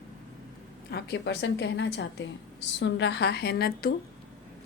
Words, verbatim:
आपके पर्सन कहना चाहते हैं, सुन रहा है न तू,